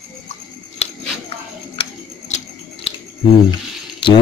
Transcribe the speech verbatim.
Hmm.